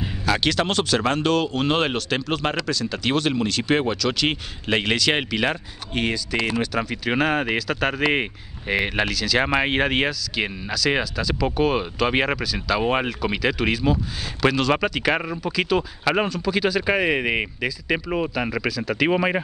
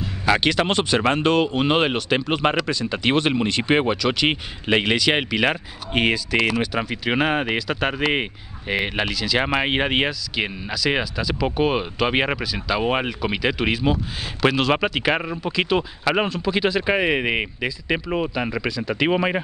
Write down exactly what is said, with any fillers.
Aquí estamos observando uno de los templos más representativos del municipio de Huachochi, la Iglesia del Pilar, y este, nuestra anfitriona de esta tarde, eh, la licenciada Mayra Díaz, quien hace hasta hace poco todavía representaba al Comité de Turismo, pues nos va a platicar un poquito. Háblanos un poquito acerca de, de, de este templo tan representativo, Mayra.